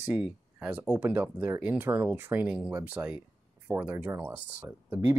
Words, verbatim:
B B C has opened up their internal training website for their journalists. The B B C